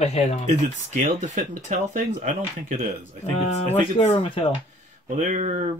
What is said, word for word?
ahead on. Is it scaled to fit Mattel things? I don't think it is. I think uh, it's. I let's think go it's, over Mattel. Well, they're